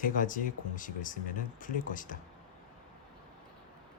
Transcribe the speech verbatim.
세 가지의 공식을 쓰면 풀릴 것이다.